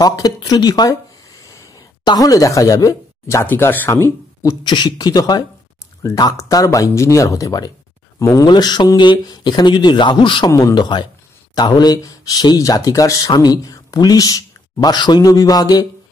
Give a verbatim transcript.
স্বক্ষেত্রদি হয় তাহলে দেখা যাবে জাতিকার স্বামী উচ্চশিক্ষিত হয়, ডাক্তার বা ইঞ্জিনিয়ার হতে পারে। মঙ্গলের সঙ্গে এখানে যদি রাহুর সম্বন্ধ হয় তাহলে সেই জাতিকার স্বামী পুলিশ বা সৈন্য বিভাগে